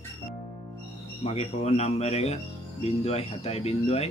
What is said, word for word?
මගේ phone number එක zero seven zero